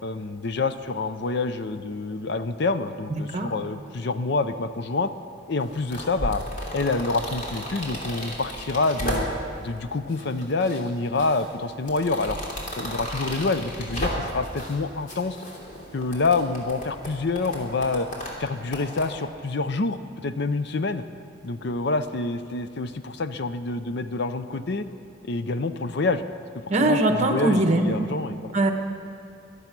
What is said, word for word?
Hem, déjà sur un voyage, heu, de à long terme, donc heu, sur, D'accord. heu, plusieurs mois avec ma conjointe et en plus de ça, bah, elle, elle aura fini ses études, donc on partira de de du cocon familial et on ira, heu, potentiellement ailleurs. Alors, il y aura toujours des Noëls, mais ce que je veux dire, ça sera peut-être moins intense que là où on va en faire plusieurs, on va faire durer ça sur plusieurs jours, peut-être même une semaine. Donc heu, voilà, c'est c'est c'est aussi pour ça que j'ai envie de de mettre de l'argent de côté et également pour le voyage. Parce que Ah, forcément, quand je j'entends ton voyage, il faut payer dilemme. l'argent et voilà. Ouais.